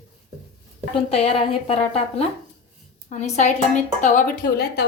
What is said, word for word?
पण तयार आहे पराठा आपला. आणि साईडला मी तवा बी ठेवला आहे. तवा